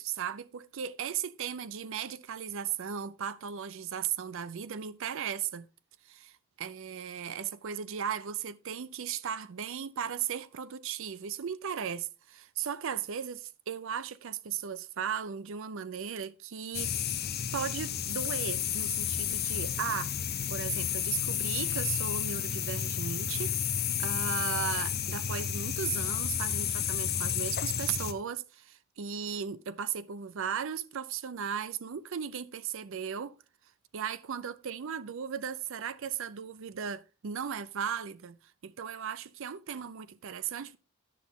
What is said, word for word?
sabe? Porque esse tema de medicalização, patologização da vida me interessa. É, essa coisa de, ah, você tem que estar bem para ser produtivo, isso me interessa. Só que às vezes eu acho que as pessoas falam de uma maneira que pode doer, no sentido de, ah, por exemplo, eu descobri que eu sou neurodivergente, ah, após muitos anos fazendo tratamento com as mesmas pessoas, e eu passei por vários profissionais, nunca ninguém percebeu. E aí, quando eu tenho uma dúvida, será que essa dúvida não é válida? Então, eu acho que é um tema muito interessante,